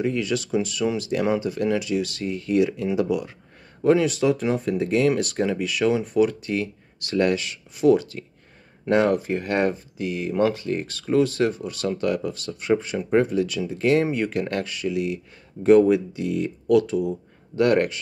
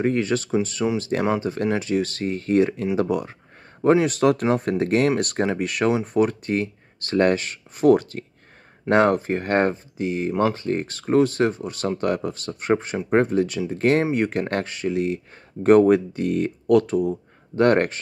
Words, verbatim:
three just consumes the amount of energy you see here in the bar. When you're starting off in the game, it's going to be showing forty slash forty. Now, if you have the monthly exclusive or some type of subscription privilege in the game, you can actually go with the auto direction.